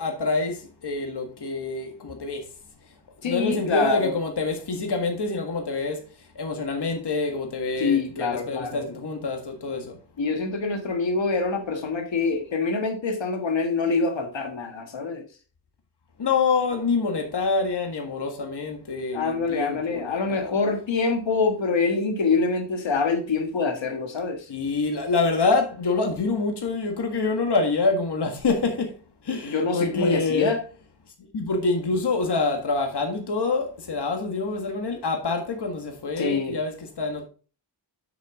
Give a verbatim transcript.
atraes eh, lo que, como te ves. Sí, no en el sentido claro. de que como te ves físicamente, sino como te ves emocionalmente, como te ves, sí, que claro, las personas claro. que te juntas, todo, todo eso. Y yo siento que nuestro amigo era una persona que, genuinamente, estando con él, no le iba a faltar nada, ¿sabes? No, ni monetaria, ni amorosamente. Ándale, ni ándale. A lo mejor tiempo, pero él increíblemente se daba el tiempo de hacerlo, ¿sabes? Sí, la, la verdad, yo lo admiro mucho. Yo creo que yo no lo haría como lo hacía. Yo no sé cómo le hacía. Y porque incluso, o sea, trabajando y todo, se daba su tiempo para estar con él. Aparte, cuando se fue, sí. ya ves que está en